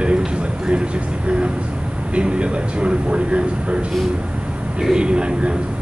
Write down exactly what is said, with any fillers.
which is like three hundred sixty grams, aim to get like two hundred forty grams of protein and eighty-nine grams of